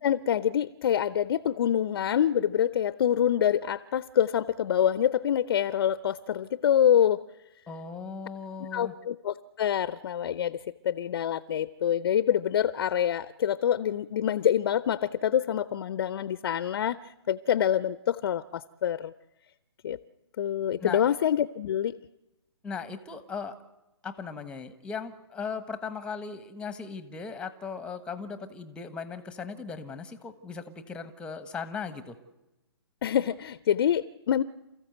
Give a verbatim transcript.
Kan kayak jadi kayak ada dia pegunungan, bener-bener kayak turun dari atas ke sampai ke bawahnya, tapi naik kayak roller coaster gitu. Oh. Alpen Coaster namanya di situ, di Dalatnya itu. Jadi bener-bener area kita tuh dim dimanjain banget mata kita tuh sama pemandangan di sana, tapi kan dalam bentuk roller coaster, gitu. Itu Nah doang sih yang kita beli. Nah itu, eee, apa namanya, yang, eee, pertama kali ngasih ide atau, eee, kamu dapat ide main-main ke sana itu dari mana sih? Kok bisa kepikiran ke sana gitu? Jadi mem